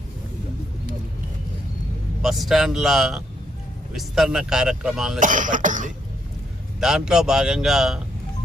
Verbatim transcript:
బస్టాండ్ల విస్తరణ కార్యక్రమాలను చేపట్టింది. దాంట్లో భాగంగా